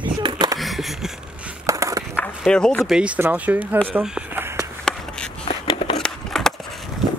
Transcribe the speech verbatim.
Here, hold the beast and I'll show you how it's done.